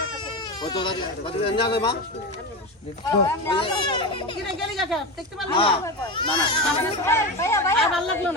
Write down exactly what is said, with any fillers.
কত দাঁড়িয়ে কত এনে আলো মা কিরে গেলি কাকা দেখতে পারলি না না ভাইয়া ভাইয়া ভালো লাগলো